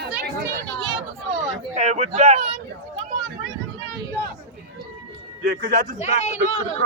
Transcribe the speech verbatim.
sixteen the year before. And with that, come on, bring the flags up. Yeah, because I just backed the